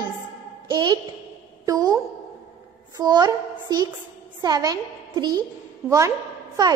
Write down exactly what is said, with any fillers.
is eight, two, four, six, seven, three, one, five.